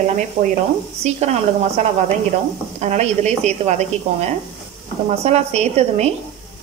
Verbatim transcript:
எல்லாமே போயிடும். சீக்கிரம் நம்மளுக்கு மசாலா வதங்கிடும். அதனால் இதிலே சேர்த்து வதக்கிக்கோங்க. இப்போ மசாலா சேர்த்ததுமே